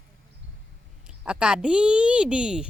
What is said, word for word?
อากาศดีดี